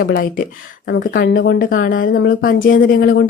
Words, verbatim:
ആയിട്ട് നമുക്ക് കണ്ണുകൊണ്ട് കാണാനും നമ്മൾ പഞ്ചേന്ദ്രിയങ്ങൾ കൊണ്ട്